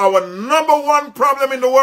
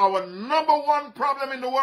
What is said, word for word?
Our number one problem in the world